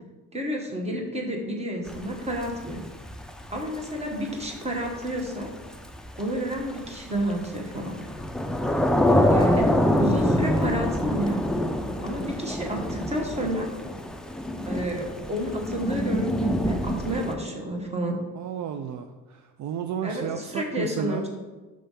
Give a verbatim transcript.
Görüyorsun gelip gidi- gidiyor insanlar karartmıyor. Ama mesela bir kişi karartıyorsa onu önemli bir kişi daha atıyor falan. Yani uzun süre karartılmıyor. Ama bir kişi attıktan sonra e, onun atıldığı gördüğü gibi atmaya başlıyorlar falan. Allah Allah. Oğlum o zaman şey Evet, yapsak sürekli mesela. yaşanan bir şey.